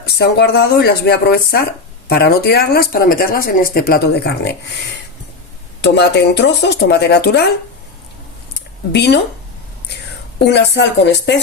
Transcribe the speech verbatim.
se han guardado y las voy a aprovechar para no tirarlas, para meterlas en este plato de carne. Tomate en trozos, tomate natural, vino, una sal con especias.